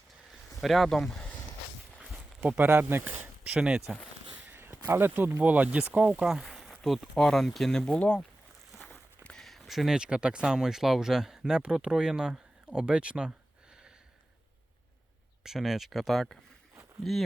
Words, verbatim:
Рядом попередник пшениця. Але тут була дісковка, тут оранки не було. Пшеничка так само йшла вже не протруєна, обична пшеничка, так. І